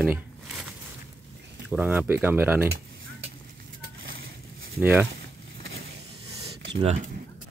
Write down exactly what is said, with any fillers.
Ini kurang apik kamera nih. Ini ya. Bismillah.